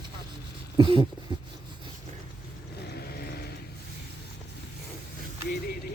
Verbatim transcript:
ดีดีดี